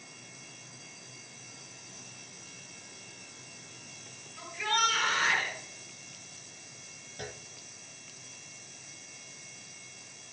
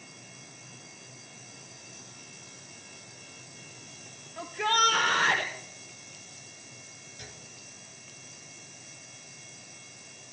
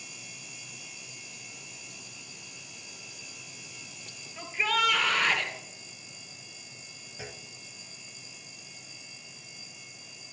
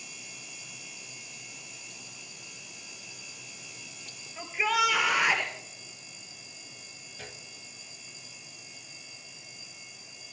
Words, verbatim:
(no speech)